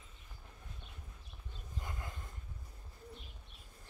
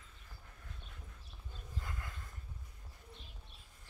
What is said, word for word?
(no speech)